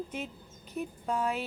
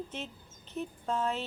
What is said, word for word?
จิตคิดไป